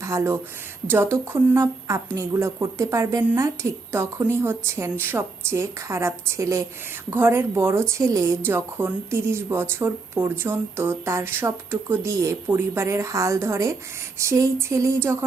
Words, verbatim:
ভালো। যতক্ষণ না আপনি এগুলো করতে পারবেন না ঠিক তখনই হচ্ছেন সবচেয়ে খারাপ ছেলে। ঘরের বড় ছেলে যখন তিরিশ বছর পর্যন্ত তার সবটুকু দিয়ে পরিবারের হাল ধরে, সেই ছেলেই যখন